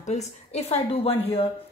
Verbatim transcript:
If I do one here,